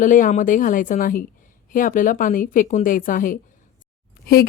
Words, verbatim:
आपल्याला यामध्ये घालायचं नाही, हे आपल्याला पाणी फेकून द्यायचं आहे। हे